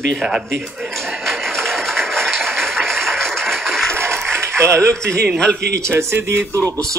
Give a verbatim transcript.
biixi cabdi oo aad ogtihiin halkii ijaasadii duruq